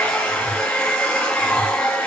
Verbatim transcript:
(no speech)